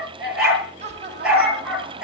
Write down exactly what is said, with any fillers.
(no speech)